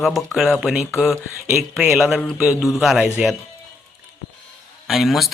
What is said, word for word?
बघ कळलं आपण एक एक पेला तर रुपये दूध घालायचं यात आणि मस्त